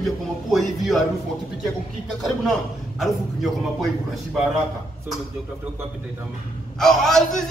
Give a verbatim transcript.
Kwa mapua hivi hiyo harufu ukipikia kukika karibu nao harufu kinyo kwa mapua hivi unashiba haraka. So ndio kutafuta kwa appetite ama.